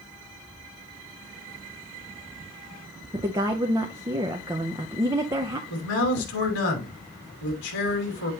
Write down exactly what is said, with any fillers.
But the guide would not hear of going up, even if there had... With malice toward none, with charity for